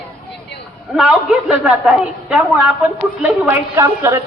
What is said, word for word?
नाव घेतलं जात आहे. त्यामुळे आपण कुठलंही वाईट काम करत